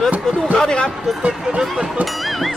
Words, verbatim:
ดูเขาดิครับ